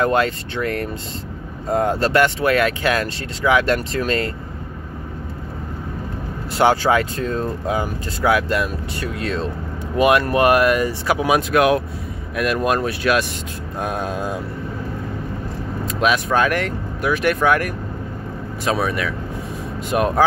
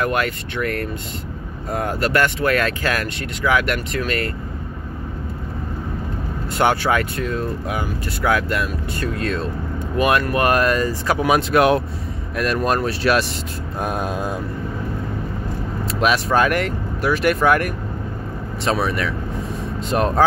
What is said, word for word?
my wife's dreams uh, the best way I can. She described them to me, so I'll try to um, describe them to you. One was a couple months ago, and then one was just um, last Friday, Thursday, Friday, somewhere in there. So, all right.